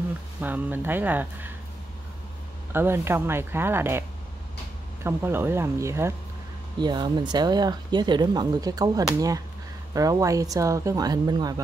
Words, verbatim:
mà mình thấy là ở bên trong này khá là đẹp, không có lỗi lầm gì hết. Giờ mình sẽ giới thiệu đến mọi người cái cấu hình nha, rồi nó quay sơ cái ngoại hình bên ngoài vào.